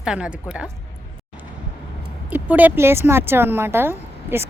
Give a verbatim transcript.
తను అది కూడా ఇప్పుడే ప్లేస్ మార్చాం అనమాట. ఇసుక